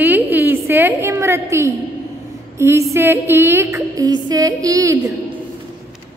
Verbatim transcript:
ई से इमरती, ई से ईख, ई से ईद।